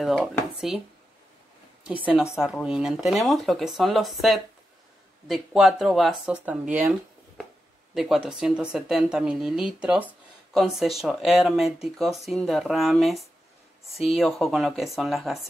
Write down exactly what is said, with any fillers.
doblen, ¿sí? Y se nos arruinen. Tenemos lo que son los sets de cuatro vasos también, de cuatrocientos setenta mililitros, con sello hermético, sin derrames, ¿sí? Ojo con lo que son las gaseosas.